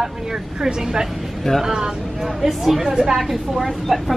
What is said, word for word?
when you're cruising, but yeah. um, this seat goes back and forth, but from